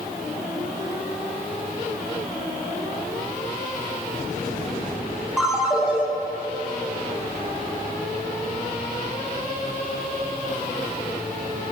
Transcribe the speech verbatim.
(no speech)